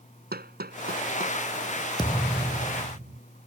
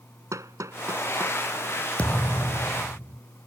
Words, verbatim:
(no speech)